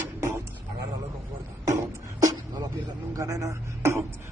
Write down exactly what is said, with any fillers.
Agárralo con fuerza. No lo pierdas nunca, nena.